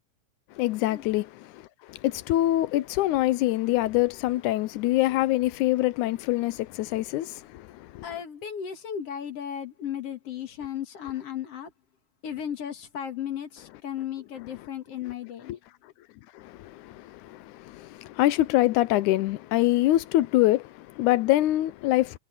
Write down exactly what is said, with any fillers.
Exactly. It's too it's so noisy in the other sometimes. Do you have any favorite mindfulness exercises? I've been using guided meditations on an app. Even just five minutes can make a difference in my day. I should try that again. I used to do it, but then life